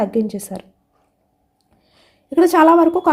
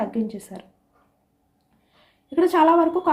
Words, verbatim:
తగ్గించేశారు. ఇక్కడ చాలా వరకు